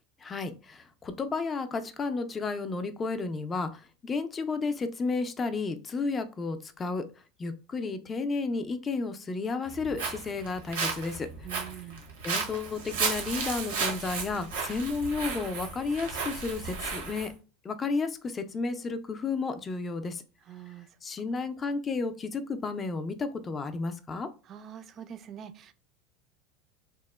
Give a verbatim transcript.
はい。言葉や価値観の違いを乗り越えるには、現地語で説明したり、通訳を使う、ゆっくり丁寧に意見をすり合わせる姿勢が大切です。うん。伝統的なリーダーの存在や専門用語を分かりやすくする説明、分かりやすく説明する工夫も重要です。ああ、そっ信か。頼関係を築く場面を見たことはありますか？ああ、そうですね。